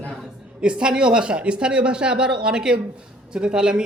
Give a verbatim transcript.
স্থানীয় ভাষা স্থানীয় ভাষা আবার অনেকে যদি তাহলে আমি